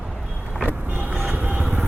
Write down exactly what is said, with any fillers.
(no speech)